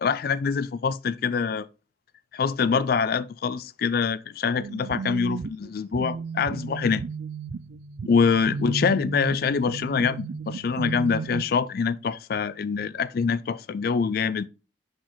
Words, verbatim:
راح هناك نزل في هوستل كده، هوستل برضه على قده خالص كده، مش عارف فاكر دفع كام يورو في الاسبوع، قعد اسبوع هناك و... واتشالت بقى يا باشا. قال لي برشلونه جامده، برشلونه جامده، فيها الشاطئ هناك تحفه، ال- الاكل هناك تحفه، الجو جامد.